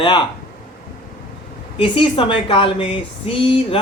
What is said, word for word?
इसी समय काल में सी